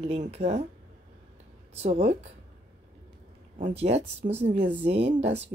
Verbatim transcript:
linke, zurück. Und jetzt müssen wir sehen, dass